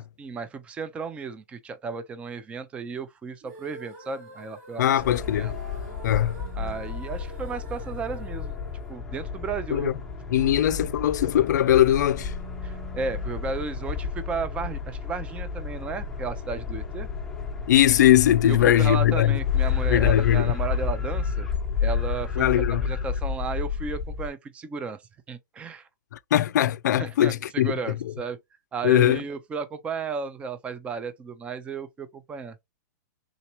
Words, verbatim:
Sim, mas fui pro Centrão mesmo, que tava tendo um evento aí, eu fui só pro evento, sabe? Aí ela foi lá. Ah, pode crer. É. Aí acho que foi mais pra essas áreas mesmo, tipo, dentro do Brasil. Né? Em Minas você falou que você foi pra Belo Horizonte? É, fui pra Belo Horizonte e fui pra Varginha, acho que Varginha também, não é? Aquela cidade do E T? Isso, isso, E T de Varginha. Eu fui pra lá também, com minha mulher, verdade, ela, minha namorada, ela dança, ela foi ah, fazer a apresentação lá e eu fui acompanhar, fui de segurança. Pode crer. Segurança, sabe? Aí uhum. eu fui lá acompanhar ela, ela faz balé e tudo mais, eu fui acompanhar.